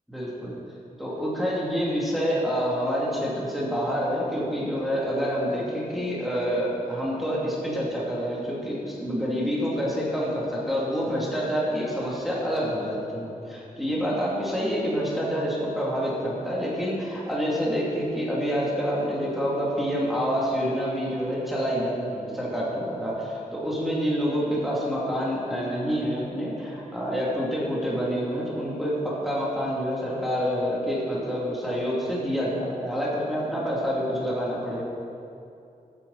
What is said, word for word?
बिल्कुल। तो उत्थान ये विषय अ, हमारे क्षेत्र से बाहर है, क्योंकि जो है अगर हम देखें कि अ, हम तो इस पे चर्चा कर रहे हैं क्योंकि इस गरीबी को कैसे कम कर सकते हैं, और वो भ्रष्टाचार की एक समस्या अलग हो जाती है। तो ये बात आपकी सही है कि भ्रष्टाचार इसको प्रभावित करता है, लेकिन अब जैसे देखें कि अभी आजकल आपने देखा होगा पीएम आवास योजना भी जो है चलाई जा रही है सरकार के द्वारा। तो उसमें जिन लोगों के पास मकान अ, नहीं है अपने, अ, या टूटे फूटे बने हुए हैं, तो उनको एक पक्का मकान जो है सरकार अ, के मतलब सहयोग से दिया जा रहा है, हालांकि उसमें अपना पैसा भी कुछ लगाना पड़ेगा।